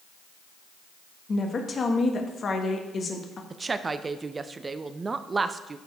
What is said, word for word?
Never tell me that Friday isn't up. The check I gave you yesterday will not last you